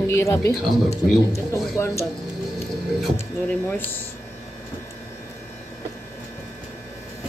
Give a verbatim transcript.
Ang hirap eh. Itong kuwan ba? No remorse.